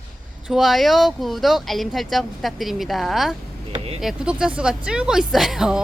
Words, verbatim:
좋아요, 구독, 알림 설정 부탁드립니다. 네. 네, 구독자 수가 줄고 있어요.